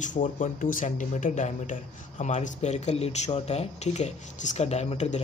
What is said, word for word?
four point two centimetre diameter हमारी spherical lead shot है, ठीक है, जिसका डायमीटर